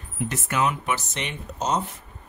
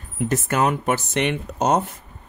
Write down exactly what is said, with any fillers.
discount percent of